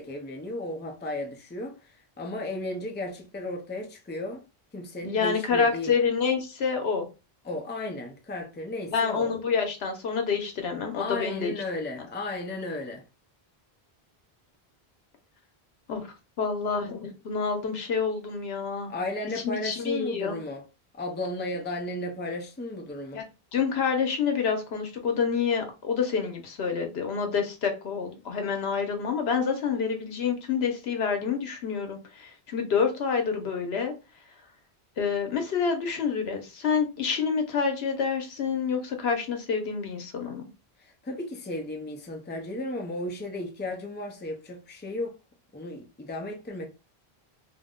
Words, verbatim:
evleniyor. O hataya düşüyor. Ama evlenince gerçekler ortaya çıkıyor. Kimsenin Yani değişmediği karakteri neyse o. o. Aynen. Karakteri neyse Ben onu o. bu yaştan sonra değiştiremem. O da beni Aynen öyle. değiştiremez. Aynen öyle. Of vallahi bunu aldım şey oldum ya. Ailenle İçim içimi paylaştın mı bu yiyor. durumu? Ablanla ya da annenle paylaştın mı bu durumu? Ya dün kardeşimle biraz konuştuk. O da niye, o da senin gibi söyledi. Ona destek ol, hemen ayrılma ama ben zaten verebileceğim tüm desteği verdiğimi düşünüyorum. Çünkü dört aydır böyle. Ee, mesela düşün Züre, sen işini mi tercih edersin yoksa karşına sevdiğin bir insanı mı? Tabii ki sevdiğim bir insanı tercih ederim ama o işe de ihtiyacım varsa yapacak bir şey yok. Onu idame ettirmek